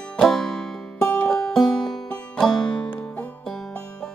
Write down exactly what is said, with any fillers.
(no speech)